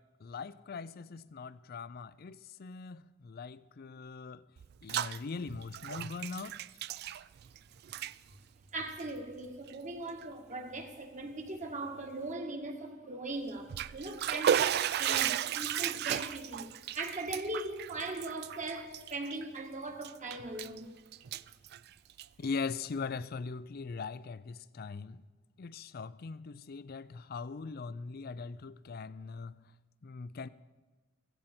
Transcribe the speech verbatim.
Life crisis is not drama. It's uh, like uh, a real emotional burnout. Absolutely. So moving on to our next segment, which is about the loneliness of growing up. You know, friendships change, people get busy, and suddenly you find yourself spending a lot of time alone. Yes, you are absolutely right at this time. It's shocking to say that how lonely adulthood can uh, mm, can